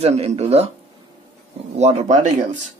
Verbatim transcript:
into the water particles.